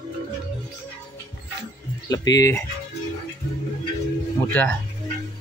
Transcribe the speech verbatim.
lebih mudah